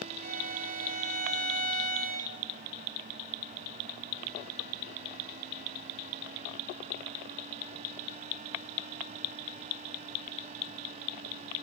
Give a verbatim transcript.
(no speech)